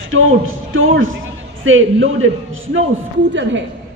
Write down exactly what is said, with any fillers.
Stores stores से loaded snow scooter है।